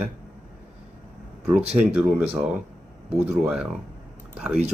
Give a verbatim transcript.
블록체인 들어오면서 뭐 들어와요? 바로 이